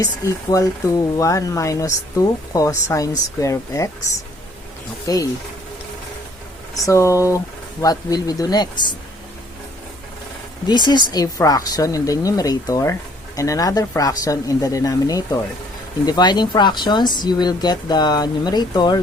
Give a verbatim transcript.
is equal to one minus two cosine square of x. Okay. So, what will we do next? This is a fraction in the numerator and another fraction in the denominator. In dividing fractions, you will get the numerator